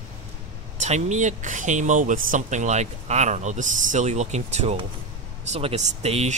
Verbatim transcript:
Tamiya came out with something like, I don't know, this silly looking tool. Sort of like a stage